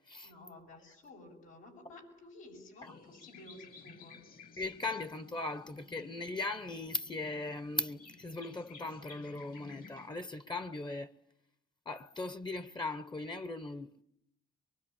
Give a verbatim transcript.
No, vabbè, assurdo. Ma, ma pochissimo, com'è possibile così poco? Il cambio è tanto alto perché negli anni si è, mh, si è svalutato tanto la loro moneta. Adesso il cambio è, ah, te lo so dire in franco, in euro non,